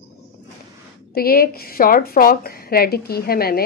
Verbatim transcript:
तो ये एक शॉर्ट फ्रॉक रेडी की है मैंने